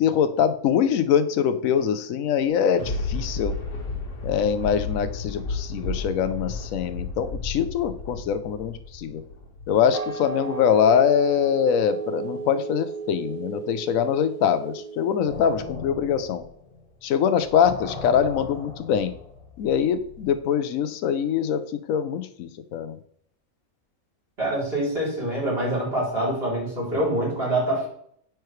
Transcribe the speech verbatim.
derrotar dois gigantes europeus assim, aí é difícil é, imaginar que seja possível chegar numa semi. Então o título eu considero completamente possível. Eu acho que o Flamengo vai lá, é, não pode fazer feio, né? Tem que chegar nas oitavas. Chegou nas oitavas, cumpriu a obrigação. Chegou nas quartas, caralho, mandou muito bem. E aí, depois disso, aí já fica muito difícil, cara. Cara, não sei se você se lembra, mas ano passado o Flamengo sofreu muito com a data